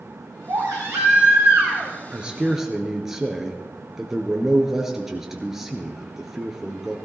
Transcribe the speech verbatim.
I scarcely need say that there were no vestiges to be seen of the fearful gulf